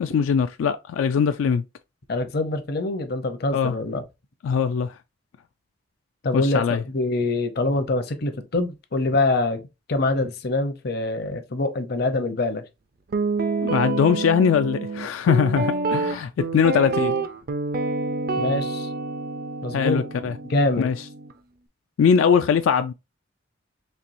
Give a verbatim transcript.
اسمه جينر، لا الكسندر فليمنج. الكسندر فليمنج ده؟ انت بتهزر اه. ولا لا؟ اه والله. طب قول لي خش يا عليا. صاحبي، طالما انت ماسك لي في الطب، قول لي بقى كم عدد السنان في في بق البني ادم البالغ؟ ما عدهمش يعني ولا ايه؟ اتنين وتلاتين. ماشي، حلو مظبوط. الكلام. جامد. ماشي. مين اول خليفة